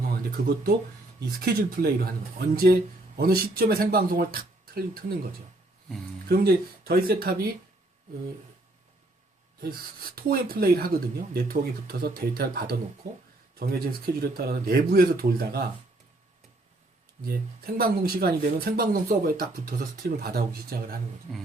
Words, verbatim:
어, 근데 그것도 이 스케줄 플레이로 하는 거예요. 언제 어느 시점에 생방송을 탁 틀, 트는 거죠. 음. 그럼 이제 저희 셋탑이 어, 스토어에 플레이를 하거든요. 네트워크에 붙어서 데이터를 받아놓고 정해진 스케줄에 따라서 내부에서 돌다가 이제 생방송 시간이 되면 생방송 서버에 딱 붙어서 스트림을 받아오기 시작을 하는 거죠. 음.